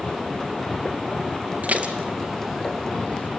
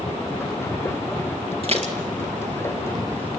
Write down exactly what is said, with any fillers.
(no speech)